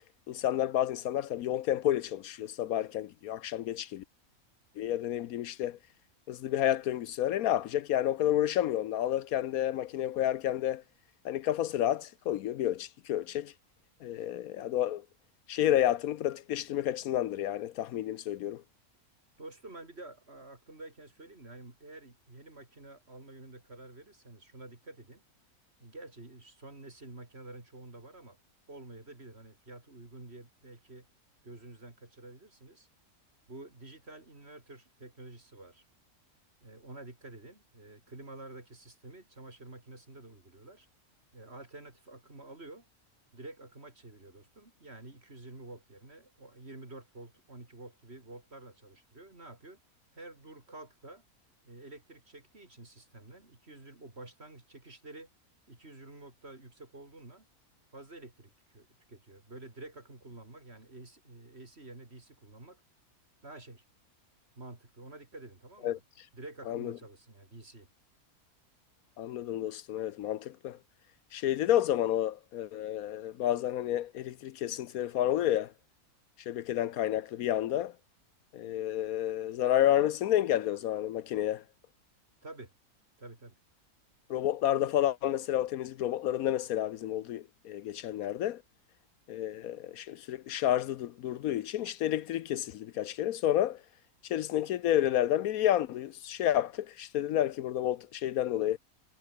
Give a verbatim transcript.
İnsanlar, bazı insanlar tabii yoğun tempo ile çalışıyor. Sabah erken gidiyor, akşam geç geliyor. Ya da ne bileyim işte hızlı bir hayat döngüsü var. E ne yapacak? Yani o kadar uğraşamıyor onunla. Alırken de, makineye koyarken de hani kafası rahat koyuyor. Bir ölçek, iki ölçek. Ee, yani o şehir hayatını pratikleştirmek açısındandır yani, tahminim söylüyorum. Dostum, ben bir de a, aklımdayken söyleyeyim de, hani eğer yeni makine alma yönünde karar verirseniz şuna dikkat edin. Gerçi son nesil makinelerin çoğunda var ama olmaya da bilir. Hani fiyatı uygun diye belki gözünüzden kaçırabilirsiniz. Bu dijital inverter teknolojisi var. Ee, ona dikkat edin. Ee, klimalardaki sistemi çamaşır makinesinde de uyguluyorlar. Ee, alternatif akımı alıyor, direkt akıma çeviriyor dostum. Yani iki yüz yirmi volt yerine yirmi dört volt, on iki volt gibi voltlarla çalıştırıyor. Ne yapıyor? Her dur kalkta e, elektrik çektiği için sistemden iki yüz yirmi, o başlangıç çekişleri iki yüz yirmi voltta yüksek olduğundan fazla elektrik tüketiyor. Böyle direkt akım kullanmak, yani A C, A C yerine D C kullanmak daha şey mantıklı. Ona dikkat edin, tamam mı? Evet, direkt akımla çalışsın yani, D C. Anladım dostum, evet, mantıklı. Şeyde de o zaman o e, bazen hani elektrik kesintileri falan oluyor ya, şebekeden kaynaklı bir anda e, zarar vermesini de engeller o zaman makineye. Tabii. Tabii tabii. Robotlarda falan mesela, o temizlik robotlarında mesela bizim oldu e, geçenlerde. E, şimdi sürekli şarjda dur- durduğu için işte elektrik kesildi birkaç kere. Sonra içerisindeki devrelerden biri yandı. Şey yaptık. İşte dediler ki burada volt şeyden dolayı